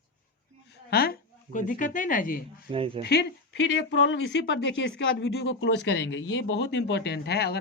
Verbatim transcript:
हाँ, कोई दिक्कत नहीं ना जी? नहीं सर। फिर फिर एक प्रॉब्लम इसी पर देखिए, इसके बाद वीडियो को क्लोज करेंगे। ये बहुत इंपॉर्टेंट है। अगर